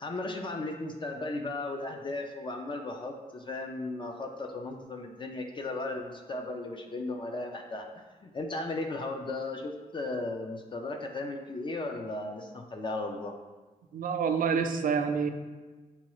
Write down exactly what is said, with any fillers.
عمال اشوف اعمل ايه في مستقبلي بقى والاهداف، وعمال بحط فاهم اخطط وانظم الدنيا كده بقى للمستقبل اللي مش باين له ملامح ده. انت عامل ايه في الحوار ده؟ شفت آه، مستقبلك هتعمل فيه ايه ولا لسه مخليه على الله؟ لا والله لسه يعني.